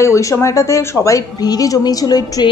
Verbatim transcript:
ওই সময়টাতে সবাই ভিড়ই জমিয়েছিল ওই ট্রেন